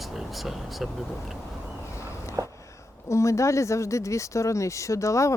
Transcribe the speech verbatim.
все, все буде добре. У медалі завжди дві сторони. Що дала